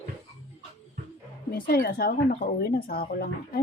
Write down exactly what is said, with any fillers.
Minsan yung asawa ko nakauwi na, saka ko lang, ay